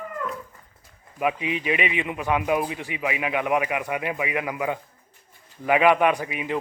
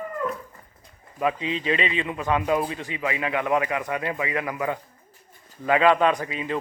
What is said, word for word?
बाकी ਜਿਹੜੇ ਵੀਰ ਨੂੰ पसंद आऊगी तुसीं बाई नाल गलबात कर सकते हैं। बाई का नंबर लगातार स्क्रीन के